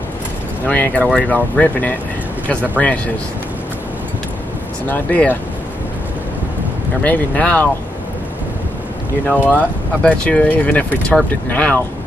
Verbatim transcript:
Then we ain't got to worry about ripping it because of the branches. It's an idea. Or maybe now, you know what? I bet you even if we tarped it now,